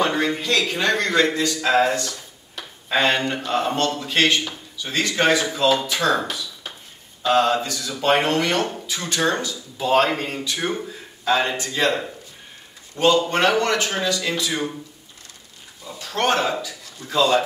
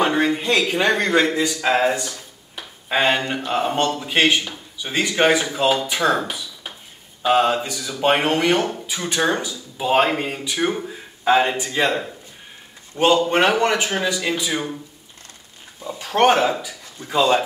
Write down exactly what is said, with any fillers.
Wondering, hey, can I rewrite this as an, uh, a multiplication? So these guys are called terms. Uh, this is a binomial, two terms, bi meaning two, added together. Well, when I want to turn this into a product, we call that